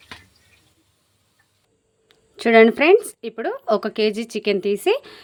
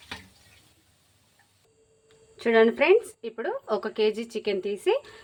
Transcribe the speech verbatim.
చూడండి ఫ్రెండ్స్, ఇప్పుడు ఒక కేజీ చికెన్ తీసి